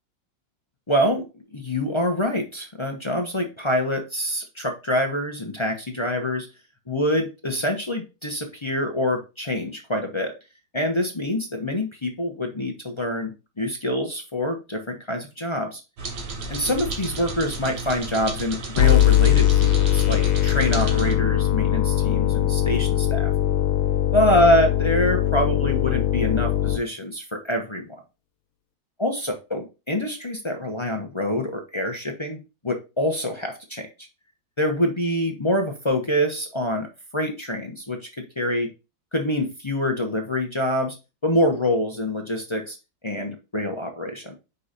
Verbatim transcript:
Well, you are right. Uh, jobs like pilots, truck drivers, and taxi drivers would essentially disappear or change quite a bit. And this means that many people would need to learn new skills for different kinds of jobs. And some of these workers might find jobs in rail related fields like train operators, maintenance teams, and station staff. But there probably wouldn't be enough positions for everyone. Also, industries that rely on road or air shipping would also have to change. There would be more of a focus on freight trains, which could carry could mean fewer delivery jobs, but more roles in logistics and rail operation.